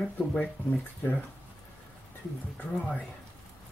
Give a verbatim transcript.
Add the wet mixture to the dry.